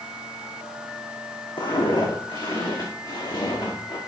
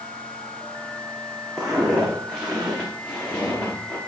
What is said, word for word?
(no speech)